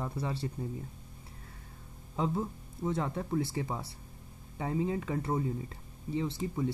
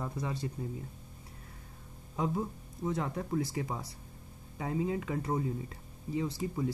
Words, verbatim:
सात हज़ार जितने भी हैं। अब वो जाता है पुलिस के पास, टाइमिंग एंड कंट्रोल यूनिट, ये उसकी पुलिस